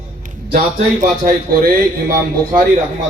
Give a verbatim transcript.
যাচাই বাছাই করে ইমাম বুখারী রাহমাতুল্লাহ